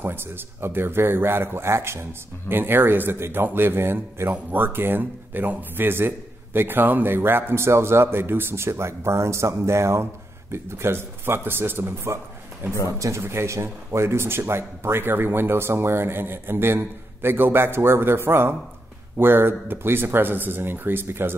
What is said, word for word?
consequences of their very radical actions mm-hmm. in areas that they don't live in, they don't work in, they don't visit. They come, they wrap themselves up, they do some shit like burn something down because fuck the system and fuck and right. fuck gentrification, or they do some shit like break every window somewhere, and, and, and then they go back to wherever they're from, where the policing presence isn't increased because of